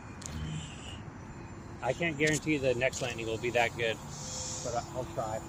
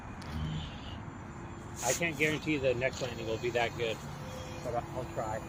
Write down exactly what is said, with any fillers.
I can't guarantee the next landing will be that good, but I'll try.